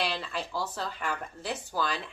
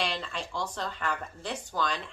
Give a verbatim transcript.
And I also have this one,